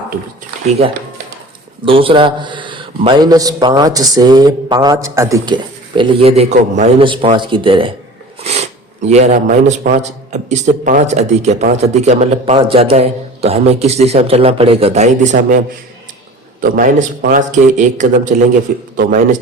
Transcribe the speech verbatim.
ठीक है। दूसरा माइनस पांच से पांच अधिक है, पहले ये देखो माइनस पांच किधर है, ये रहा माइनस पांच। अब इससे पांच अधिक है, पांच अधिक है मतलब पांच ज्यादा है, तो हमें किस दिशा में चलना पड़ेगा, दाई दिशा में। तो माइनस पांच के एक कदम चलेंगे फिर तो माइनस